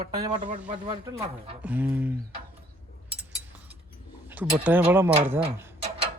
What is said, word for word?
ਪੱਟਾਂ 'ਚ ਵੱਟ ਵੱਟ ਵੱਜ ਵੱਜ ਢਿੱਲਾ ਹੋਇਆ। ਹੂੰ ਤੂੰ ਬੱਟਾਂ 'ਚ ਬੜਾ ਮਾਰਦਾ।